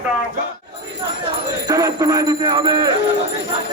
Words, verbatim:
জবাব তোমায় দিতে হবে।